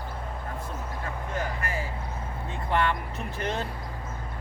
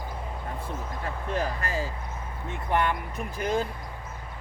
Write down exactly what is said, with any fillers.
ตามสูตรนะครับเพื่อให้มีความชุ่มชื้น